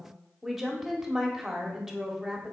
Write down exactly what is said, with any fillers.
We jumped into my car and drove rapidly